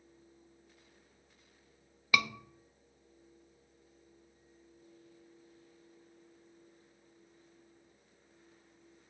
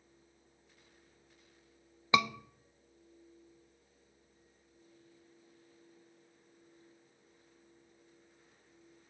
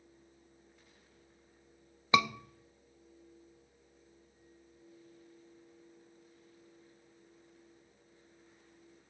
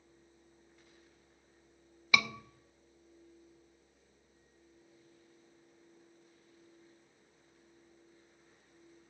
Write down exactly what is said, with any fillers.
(no speech)